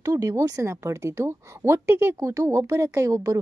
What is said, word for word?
ಮತ್ತು ಡಿವೋರ್ಸನ್ನು ಪಡೆದಿದ್ದು ಒಟ್ಟಿಗೆ ಕೂತು ಒಬ್ಬರ ಕೈ ಒಬ್ಬರು